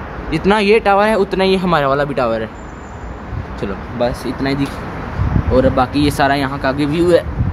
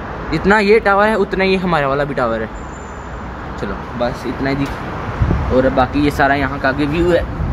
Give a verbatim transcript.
जितना ये टावर है उतना ही हमारा वाला भी टावर है। चलो बस इतना ही दिख, और बाकी ये सारा यहाँ का आगे व्यू है।